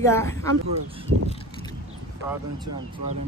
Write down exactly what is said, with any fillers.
Yeah, I'm good.